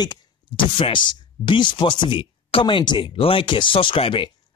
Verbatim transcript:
Difference. Be positive. Comment, like, subscribe.